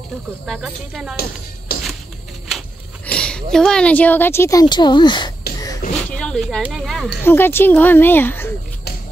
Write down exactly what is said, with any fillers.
Lúc này là chưa có chi tan trộn. Không có chi gọi mấy à?